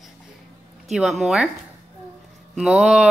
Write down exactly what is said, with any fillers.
Do you want more? More.